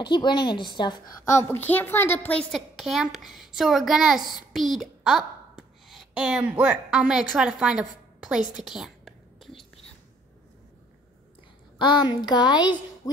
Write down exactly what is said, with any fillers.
I keep running into stuff. Um, we can't find a place to camp, so we're gonna speed up, and we're I'm gonna try to find a place to camp. Can we speed up? Um, guys, we